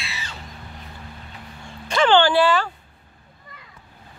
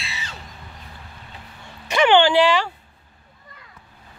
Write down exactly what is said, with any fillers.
Come on now.